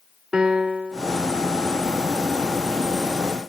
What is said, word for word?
(no speech)